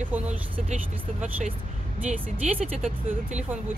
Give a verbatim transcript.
Телефон ноль шестьдесят три четыреста двадцать шесть десять десять. Этот телефон будет